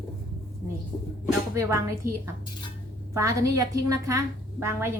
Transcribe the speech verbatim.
นี่เราก็ไปวางในที่อ่ะฝาตัวนี้อย่าทิ้งนะคะวางไว้อย่าง